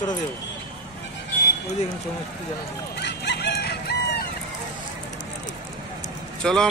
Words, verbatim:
করে দেব ওই দেখুন সমস্ত জানা চলো।